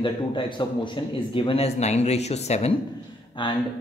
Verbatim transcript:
The two types of motion is given as nine ratio seven, and